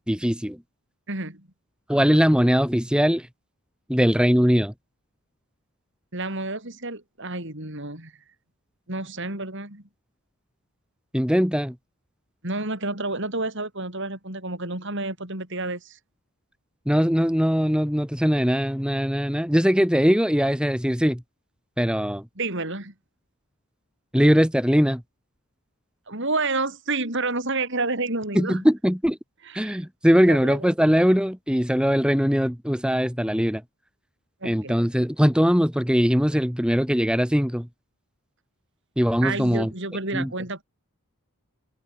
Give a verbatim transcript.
Difícil. Ujú. ¿Cuál es la moneda oficial del Reino Unido? La moneda oficial, ay, no, no sé, en verdad. Intenta. No, no, es que no te, lo voy- no te voy a saber porque no te voy a responder, como que nunca me he puesto a investigar de eso. No, no, no, no, no te suena de nada, nada, nada, nada. Yo sé que te digo y a veces decir sí, pero Dímelo. libra esterlina. Bueno, sí, pero no sabía que era de Reino Unido. Sí, porque en Europa está el euro y solo el Reino Unido usa esta, la libra. Ok. Entonces, ¿cuánto vamos? Porque dijimos el primero que llegara a cinco y vamos Ay, yo, como yo perdí la cuenta.